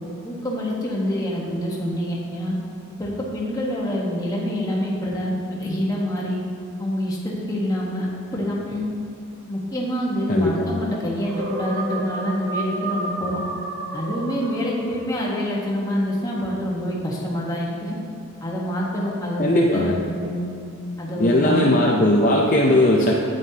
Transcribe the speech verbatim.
ஊக்கமளிச்சு வந்து எனக்கு வந்து சொன்னீங்க. ஏன்னா, இப்ப இருக்க பெண்களோட நிலைமை எல்லாமே இப்படிதான் இருக்கு. தலைகீழா மாறி, அவங்க இஷ்டத்துக்கு இல்லாம அப்படிதான். முக்கியமா வந்து நம்ம கண்டிப்பா. அடுத்தவங்கள்ட்ட கையேந்தக்கூடாதுன்றதுனால தான் அந்த வேலைக்குன்னு ஒண்ணு போறோம். அதுவுமே வேலைக்கு போயுமே அதே லட்சணமா இருந்துச்சுன்னா, அப்ப வந்து ரொம்பவே கஷ்டமா தான் இருக்கு. அத மாத்தணும். அத வந்து கண்டிப்பாங்க. அத வந்து எல்லாமே மாறப்போகுது. வாழ்க்கைன்றது ஒரு சக்